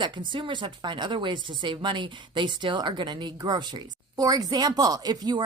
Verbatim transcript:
that consumers have to find other ways to save money, they still are going to need groceries. For example, if you are